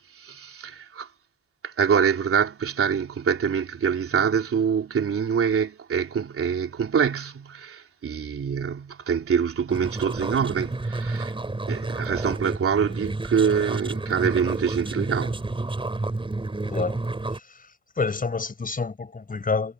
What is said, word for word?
Agora, é verdade que para estarem completamente legalizadas o caminho é, é, é complexo. E, porque tem que ter os documentos todos em ordem. É a razão pela qual eu digo que, que há de haver muita gente ilegal. Claro. Pois, esta é uma situação um pouco complicada.